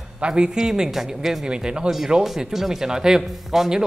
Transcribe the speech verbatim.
Tại vì khi mình trải nghiệm game thì mình thấy nó hơi bị rỗ, thì chút nữa mình sẽ nói thêm. Còn những